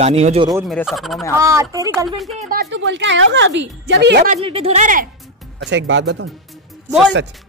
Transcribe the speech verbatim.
रानी हो जो रोज मेरे सपनों में आती है। तेरी गर्लफ्रेंड से ये बात तू बोल के आया होगा अभी जब मतलब? ये बात मेरे पे धुरा रहा है। अच्छा एक बात बताऊं, सच सच